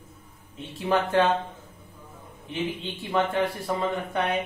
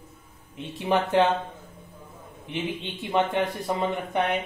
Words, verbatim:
ई की मात्रा, ये भी ई की मात्रा से संबंध रखता है।